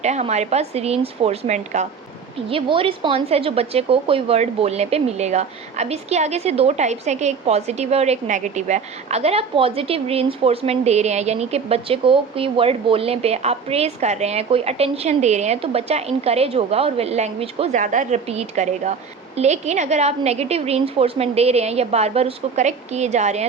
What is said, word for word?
है हमारे पास रीइंफोर्समेंट का। ये वो रिस्पॉन्स है जो बच्चे को कोई वर्ड बोलने पे मिलेगा। अब इसके आगे से दो टाइप्स हैं कि एक पॉजिटिव है और एक नेगेटिव है। अगर आप पॉजिटिव रीइंफोर्समेंट दे रहे हैं, यानी कि बच्चे को कोई वर्ड बोलने पे आप प्रेज़ कर रहे हैं, कोई अटेंशन दे रहे हैं, तो बच्चा इनकरेज होगा और लैंग्वेज को ज़्यादा रिपीट करेगा। लेकिन अगर आप नेगेटिव रीइंफोर्समेंट दे रहे हैं या बार बार उसको करेक्ट किए जा रहे हैं